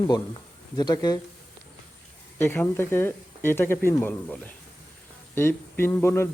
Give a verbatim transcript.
Pinball, যেটাকে এখান থেকে এটাকে পিনবল বলে। এই পিনবলের